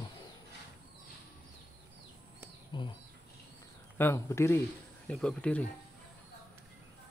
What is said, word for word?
Oh. Bang, berdiri. Coba berdiri.